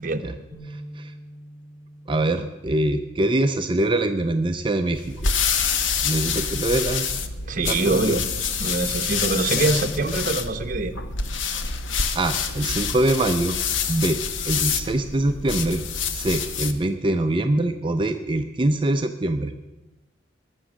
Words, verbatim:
Bien. Bien. A ver, eh, ¿qué día se celebra la independencia de México? ¿Necesitas que te dé la...? Sí, obvio. Lo necesito, pero sé que es en septiembre, pero no sé qué día. A, el cinco de mayo, B, el dieciséis de septiembre, C, el veinte de noviembre o D, el quince de septiembre.